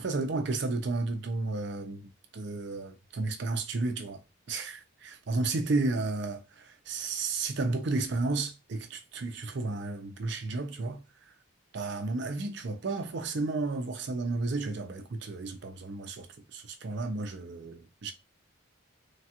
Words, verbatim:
Après, ça dépend à quel stade de ton, de ton, euh, de ton expérience tu es, tu vois. Par exemple, si t'es, euh, si t'as beaucoup d'expérience et que tu, tu- que tu trouves un bullshit job, tu vois, bah, à mon avis, tu vas pas forcément voir ça d'un mauvais œil. Tu vas dire, bah écoute, euh, ils ont pas besoin de moi sur, sur ce plan-là. Moi, je,